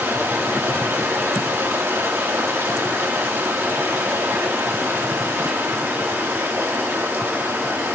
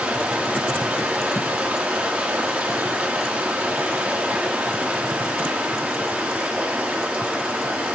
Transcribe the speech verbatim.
(no speech)